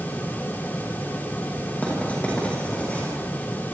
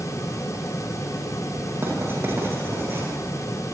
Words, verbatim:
(no speech)